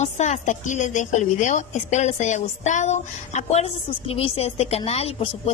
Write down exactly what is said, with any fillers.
Hasta aquí les dejo el video, espero les haya gustado. Acuérdense de suscribirse a este canal y por supuesto